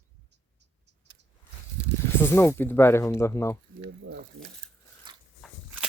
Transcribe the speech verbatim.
Знов під берегом догнав. Я бачу.